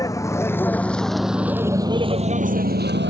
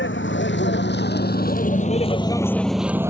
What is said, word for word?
(no speech)